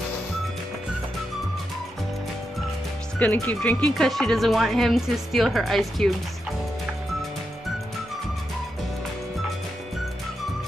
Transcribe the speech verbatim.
She's gonna keep drinking because she doesn't want him to steal her ice cubes.